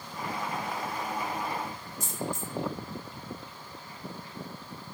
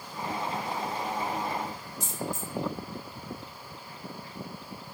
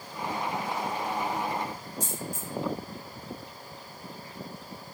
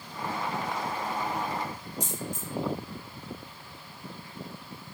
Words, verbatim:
(no speech)